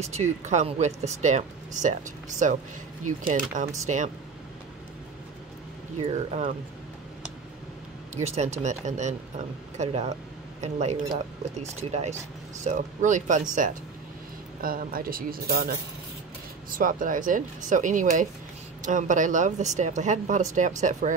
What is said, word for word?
These two come with the stamp set, so you can um, stamp your um, your sentiment and then um, cut it out and layer it up with these two dice. So really fun set. Um, I just used it on a swap that I was in. So anyway, um, but I love the stamps. I hadn't bought a stamp set forever.